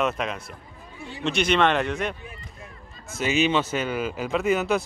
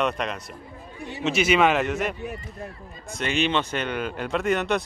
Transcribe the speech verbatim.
esta canción. Muchísimas gracias, ¿eh? Seguimos el, el partido entonces.